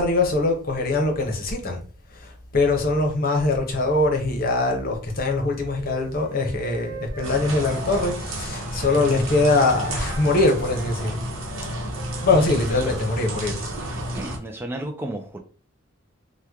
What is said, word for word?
arriba solo cogerían lo que necesitan, pero son los más derrochadores y ya los que están en los últimos escalto, eh, espeldaños de la torre, solo les queda morir, por así decirlo. Bueno, sí, literalmente, morir, morir. Me suena algo como